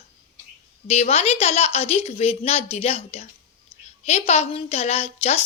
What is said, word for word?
देवाने त्याला अधिक वेदना दिल्या होत्या हे पाहून त्याला जास्त